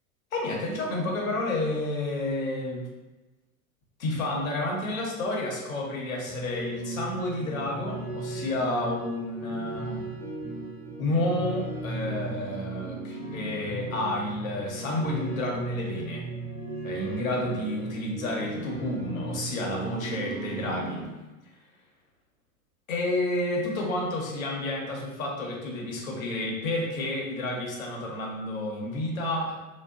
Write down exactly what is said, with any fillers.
E niente, il gioco in poche parole ti fa andare avanti nella storia, scopri di essere il sangue di drago, ossia un, eh, un uomo eh, che ha il sangue di un drago nelle vene, è in grado di utilizzare il Tuhum, ossia la voce dei draghi. E tutto quanto si ambienta sul fatto che tu devi scoprire il perché i draghi stanno tornando in vita,